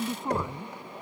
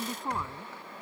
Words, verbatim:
before.